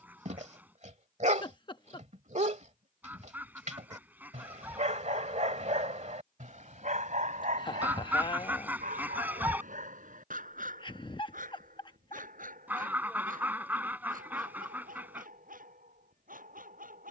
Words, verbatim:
(no speech)